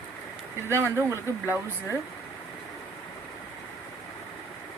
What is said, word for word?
இதுதான் வந்து உங்களுக்கு ப்ளவுஸு.